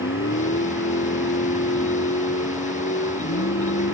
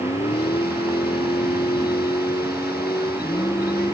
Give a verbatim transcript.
(no speech)